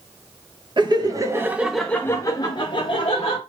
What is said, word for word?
(no speech)